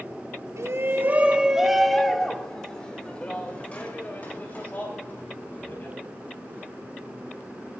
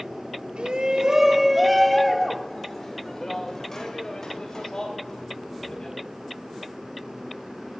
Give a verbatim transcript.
(no speech)